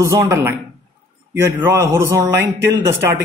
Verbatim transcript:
horizontal line. You have to draw a horizontal line till the starting